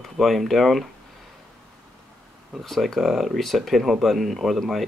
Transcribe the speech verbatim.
volume down. Looks like a reset pinhole button or the mic.